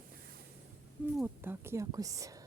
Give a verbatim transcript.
Ну, от так якось.